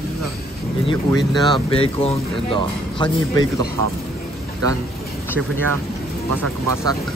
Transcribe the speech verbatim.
Ini winner, bacon, and uh, honey baked ham. Dan chefnya masak-masak